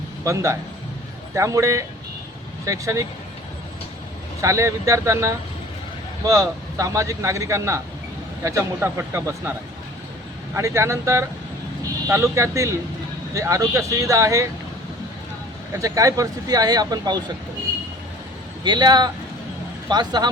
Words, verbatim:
बंद आहे। त्यामुळे शैक्षणिक शालेय विद्यार्थ्यांना व सामाजिक नागरिकांना याचा मोठा फटका बसणार आहे। आणि त्यानंतर तालुक्यातील जे आरोग्य सुविधा आहे त्याची काय परिस्थिती आहे आपण पाहू शकतो। गेल्या पाच सहा